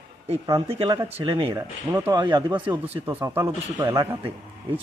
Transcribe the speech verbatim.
এই প্রান্তিক এলাকার ছেলেমেয়েরা মূলত এই আদিবাসী অধ্যুষিত সাঁওতাল অধ্যুষিত এলাকাতে এই